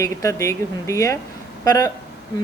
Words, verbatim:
ਦੇਗ ਤਾਂ ਦੇਗ ਹੁੰਦੀ ਹੈ, ਪਰ